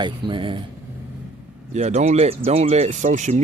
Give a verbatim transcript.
life, man. Yeah, don't let don't let social media